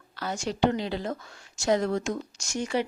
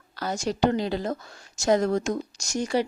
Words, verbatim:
ఆ చెట్టు నీడలో చదువుతూ చీకటి